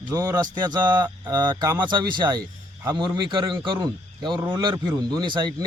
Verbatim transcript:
जो रस्त्याचा कामाचा विषय आहे हा मुर्मीकरण करून त्यावर रोलर फिरून दोन्ही साईडने